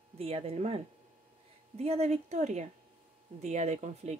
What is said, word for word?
día del mal, día de victoria, día de conflicto.